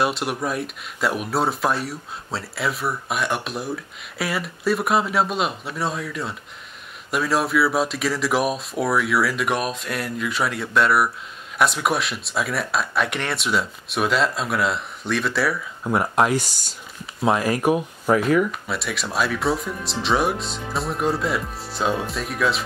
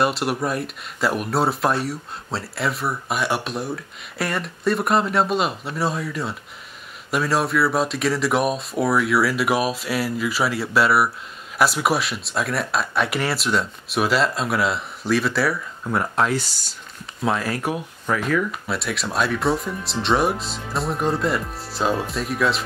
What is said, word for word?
bell to the right that will notify you whenever I upload. And leave a comment down below. Let me know how you're doing. Let me know if you're about to get into golf or you're into golf and you're trying to get better. Ask me questions. I can I, I can answer them. So with that, I'm gonna leave it there. I'm gonna ice my ankle right here. I'm gonna take some ibuprofen, some drugs, and I'm gonna go to bed. So thank you guys for